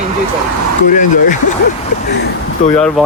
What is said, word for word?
Enjoy करें, पूरे enjoy. तो यार